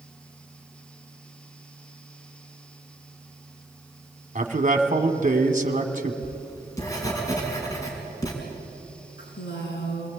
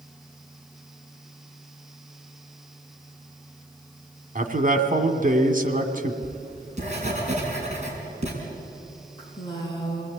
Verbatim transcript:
After that followed days of activity.